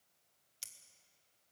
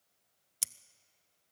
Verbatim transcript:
(no speech)